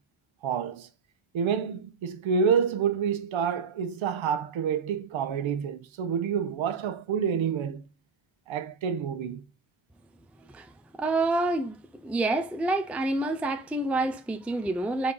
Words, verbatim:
halls. Even Squirrels would be star. It's a dramatic comedy film. So would you watch a full animal acted movie? Uh, yes, like animals acting while speaking, you know, like